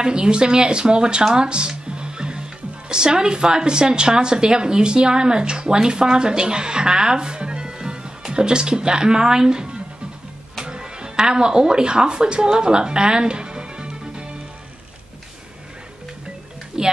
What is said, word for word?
haven't used them yet, it's more of a chance. seventy-five percent chance if they haven't used the item, and twenty-five if they have. So just keep that in mind. And we're already halfway to a level up, and